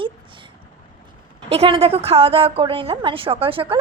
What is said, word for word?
এখানে দেখো খাওয়া দাওয়া করে নিলাম, মানে সকাল সকাল